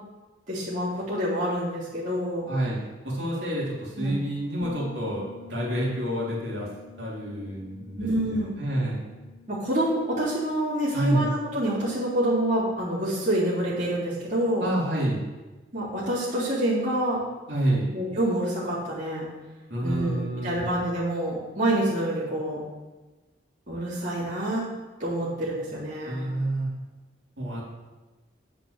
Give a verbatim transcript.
てしまうことでもあるんですけど。はい。もうそのせいでちょっと睡うん。眠にもちょっとだいぶ影響が出てらっしゃるんうですよん。ね。ま、子供私のね、幸いはい。なことに私の子供は、あの、ぐっすり眠れているんですけど、ああ、はい。ま、私と主人が、はい。もう今日もうるさかったね、うーうん、みたいなん。感じでもう毎日のようにこう、うるさいなと思ってるんですようーね。ん。もうあ